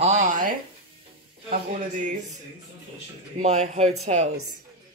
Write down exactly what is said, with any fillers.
I have all of these, my hotels.